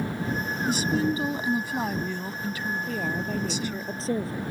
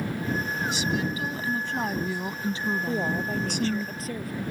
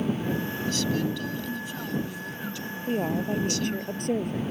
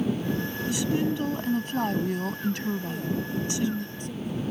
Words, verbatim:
The spindle and the flywheel and turbine. We are by nature observers.